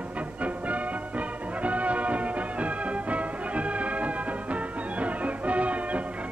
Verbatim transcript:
(no speech)